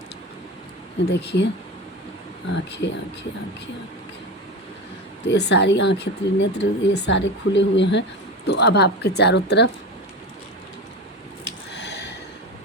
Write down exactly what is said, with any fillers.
ये देखिए आँखें आँखें आँखें आँखें, तो ये सारी आँखें त्रिनेत्र ये सारे खुले हुए हैं। तो अब आपके चारों तरफ